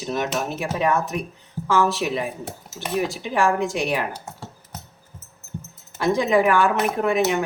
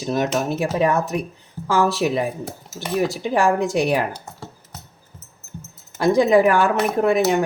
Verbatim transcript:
കേട്ടോ. എനിക്കപ്പോൾ രാത്രി ആവശ്യമില്ലായിരുന്നു. ഫ്രിഡ്ജിൽ വെച്ചിട്ട് രാവിലെ ചെയ്യുകയാണ്. അഞ്ചല്ല, ഒരു ആറ് മണിക്കൂർ വരെ ഞാൻ